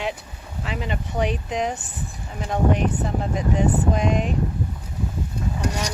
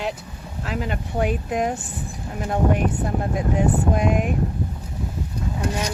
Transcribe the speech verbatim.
I'm going to plate this. I'm going to lay some of it this way, and then